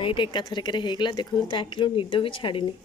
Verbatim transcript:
Night एकाथरक हो गला। देखो तो आखिर निद भी छाड़नी।